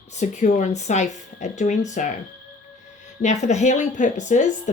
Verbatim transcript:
secure and safe at doing so. Now, for the healing purposes, the